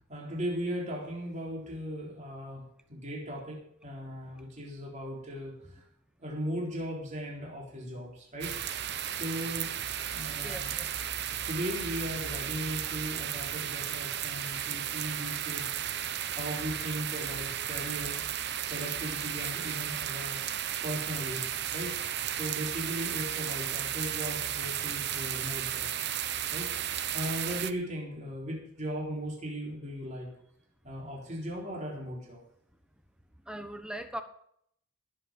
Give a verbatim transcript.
Uh, today we are talking about uh, uh, great topic, uh, which is about uh, remote jobs and office jobs, right? So uh, Yes, yes. today we are diving into a topic that has completely reshaped how we think about career, productivity, and even our personal lives, right? So basically, it's about office jobs versus uh, remote jobs, right? Uh, what do you think? Uh, which job mostly do you like? Uh, office job or a remote job? I would like